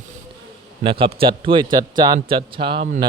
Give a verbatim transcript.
นะครับจัดถ้วยจัดจานจัดชามนะ